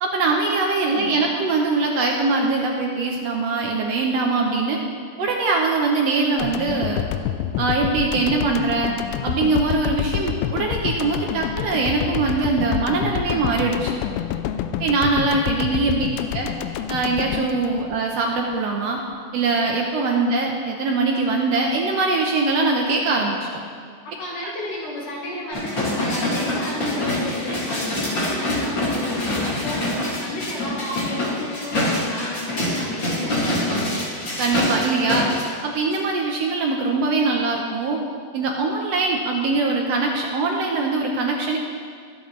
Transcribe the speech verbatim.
அப்ப நான் அமைதியாவே இருந்தேன். எனக்கும் வந்து உள்ள தயக்கமா இருந்தது. ஏதாவது போய் பேசலாமா? இல்ல வேண்டாமா? அப்படின்னு. உடனே அவங்க வந்து நேர்ல வந்து "அ எப்படி இருக்க? என்ன பண்ற?" அப்படிங்கிற மாரி ஒரு விஷயம் உடனே கேட்கும்போது, டக்குனு எனக்கும் வந்து அந்த மனநிலைமையே மாறிடுச்சு. "ஏய் நான் நல்லா இருக்கேன்டி. நீ எப்படி இருக்க? அ எங்கேயாச்சும் அ சாப்பிட போலாமா? இல்ல எப்போ வந்த? எத்தன மணிக்கு வந்த?" இந்த மாரி விஷயங்கள்லாம் நாங்க கேட்க ஆரம்பிச்சுட்டோம். அப்ப அந்த இடத்துல நீங்க உங்க சண்டைய மறந்துட்டீங்களா? எதுக்கு ஆரம்பிச்ச உடனே இப்படி பண்ணீங்க? எதுனால வந்து அவங்க வந்துட்டு வாங்க அப்படின்னு சொல்லி சொன்னீங்களா? கண்டிப்பா. இல்லையா? அப்ப இந்த மாரி விஷயங்கள் நமக்கு ரொம்பவே நல்லாருக்கும். இந்த ஆன்லைன் அப்படிங்கிற ஒரு கனெக்ஷன் ஆன்லைன்ல வந்து ஒரு கனெக்ஷன்